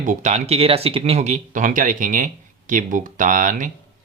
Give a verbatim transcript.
भुगतान की गई राशि कितनी होगी, तो हम क्या लिखेंगे कि भुगतान